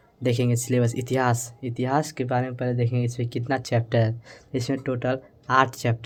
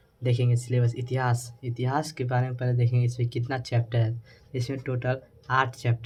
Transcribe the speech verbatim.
देखेंगे सिलेबस इतिहास इतिहास के बारे में पहले देखेंगे इसमें कितना चैप्टर है। इसमें टोटल आठ चैप्टर